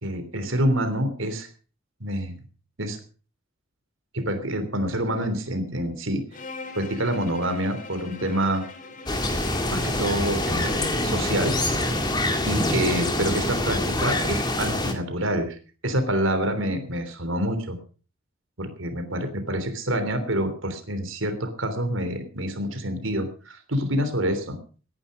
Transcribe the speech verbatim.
que el ser humano es, eh, es que practi- eh, bueno, el ser humano en, en- en sí practica la monogamia por un tema más que todo social y que espero que esta práctica es antinatural. Esa palabra me, me sonó mucho porque me, pare- me pareció extraña, pero por, en ciertos casos me, me hizo mucho sentido. ¿Tú qué opinas sobre eso?